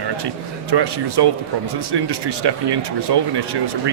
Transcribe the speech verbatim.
to actually resolve the problems. This industry stepping in to resolve an issue is a